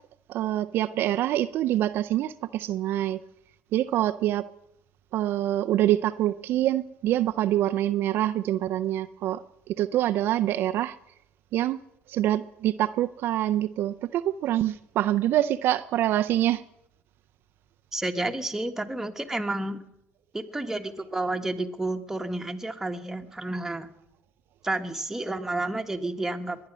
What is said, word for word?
eh, tiap daerah itu dibatasinya pakai sungai. Jadi kalau tiap eh, udah ditaklukin, dia bakal diwarnain merah jembatannya. Kalau itu tuh adalah daerah yang sudah ditaklukkan gitu. Tapi aku kurang paham juga sih Kak korelasinya. Bisa jadi sih, tapi mungkin emang itu jadi ke bawah jadi kulturnya aja kali ya, karena tradisi lama-lama jadi dianggap